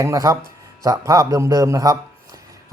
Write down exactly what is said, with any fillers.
นะครับสภาพเดิมๆนะครับ